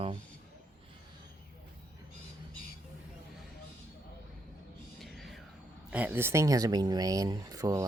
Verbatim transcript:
Uh, this thing hasn't been ran for